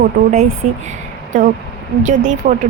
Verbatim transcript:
Photo উঠাইছি। তো যদি photo